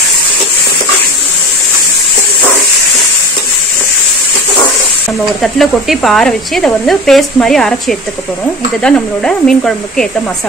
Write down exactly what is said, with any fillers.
நம்ம ஒரு தட்டில் கொட்டி இப்போ ஆற வச்சு இதை வந்து பேஸ்ட் மாதிரி அரைச்சி எடுத்துக்க போகிறோம். இதுதான் நம்மளோட மீன் குழம்புக்கு ஏற்ற மசாலா.